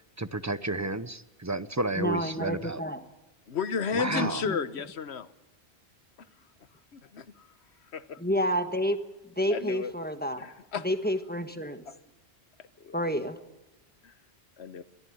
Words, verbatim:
to protect your hands? Because that's what I no, always I read about. That. Were your hands wow. insured? Yes or no? Yeah, they they I pay for that. They pay for insurance for you. I knew.